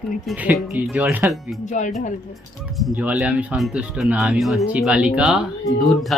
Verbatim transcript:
কি জল ঢালবি? জল ঢালবো। জলে আমি সন্তুষ্ট না, আমি হচ্ছি বালিকা দুধ ঢাল।